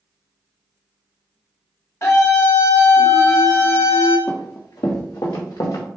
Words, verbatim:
(no speech)